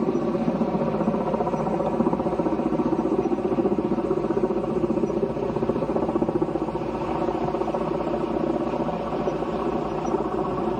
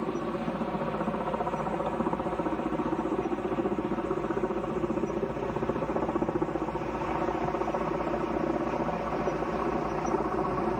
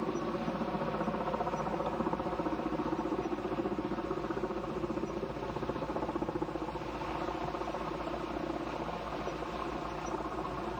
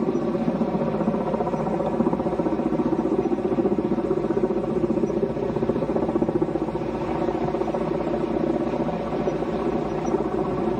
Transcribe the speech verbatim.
(no speech)